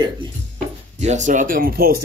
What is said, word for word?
Yes, sir. I think I'm gonna post it.